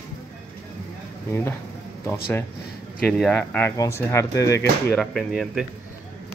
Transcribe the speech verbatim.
Mira, entonces quería aconsejarte de que estuvieras pendiente